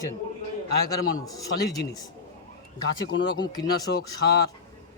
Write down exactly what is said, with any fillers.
আগেকার মানুষ সলিড জিনিস, গাছে কোনো রকম কীটনাশক সার